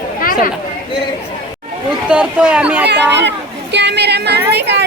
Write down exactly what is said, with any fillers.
चला उतरतोय आम्ही आता. कॅमेरामॅन